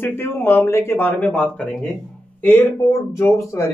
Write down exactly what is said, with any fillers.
Sensitive मामले के बारे में बात करेंगे। Airport jobs